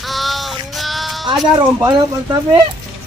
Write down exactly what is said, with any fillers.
Oh no! Ada rompano pertabe.